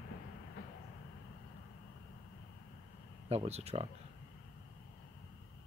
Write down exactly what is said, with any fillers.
That was a truck.